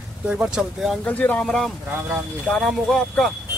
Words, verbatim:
तो एक बार चलते हैं। अंकल जी राम राम। राम राम जी। क्या नाम होगा आपका?